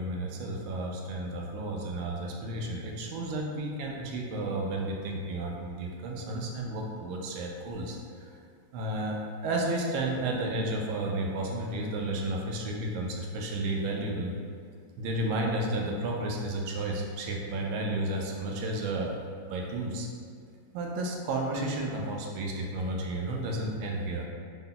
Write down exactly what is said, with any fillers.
in itself, our strength, our flaws, and our aspiration. It shows that we can achieve uh, when we think beyond immediate concerns and work towards shared goals. Uh, as we stand at the edge of our new possibilities, the lesson of history becomes especially valuable. They remind us that the progress is a choice shaped by values as much as uh, by tools. But this conversation about space technology, you know, doesn't end here.